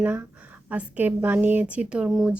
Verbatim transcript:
না আজকে বানিয়েছি তরমুজ